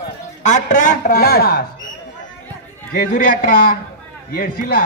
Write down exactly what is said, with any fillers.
अठरा जेजुरी अठरा येडशीला